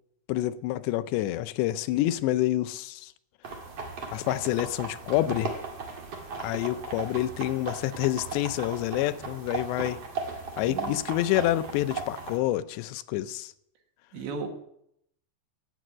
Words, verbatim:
por exemplo, o material que é, acho que é silício, mas aí os, as partes elétricas são de cobre. Aí o cobre ele tem uma certa resistência aos elétrons, aí vai, aí isso que vai gerar perda de pacote, essas coisas. E eu